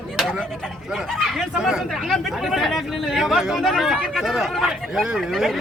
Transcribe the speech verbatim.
ಏನ್ ಸಮಸ್ಯೆ